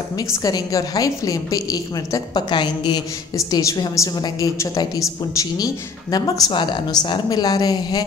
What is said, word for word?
साथ मिक्स करेंगे और हाई फ्लेम पे एक मिनट तक पकाएंगे। इस स्टेज पे हम इसमें मिलाएंगे एक चौथाई टीस्पून चीनी, नमक स्वाद अनुसार मिला रहे हैं